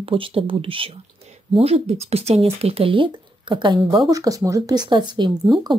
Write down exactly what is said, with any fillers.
почта будущего. Может быть, спустя несколько лет какая-нибудь бабушка сможет прислать своим внукам